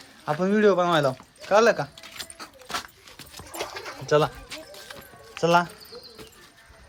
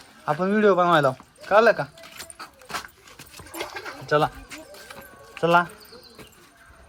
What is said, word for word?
आपण व्हिडिओ बनवायला कळलं का? चला चला